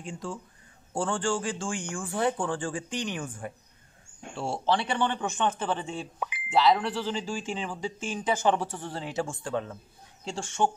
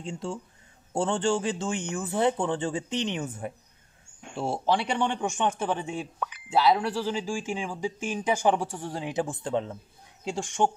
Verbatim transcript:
কিন্তু কোনো যৌগে দুই ইউজ হয়, কোনো যৌগে তিন ইউজ হয়। তো অনেকের মনে প্রশ্ন আসতে পারে যে যে আয়রনের যোজনী দুই তিনের মধ্যে তিনটা সর্বোচ্চ যোজনী, এটা বুঝতে পারলাম, কিন্তু